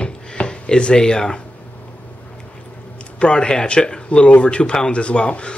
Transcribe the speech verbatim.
is a uh, broad hatchet, a little over two pounds as well.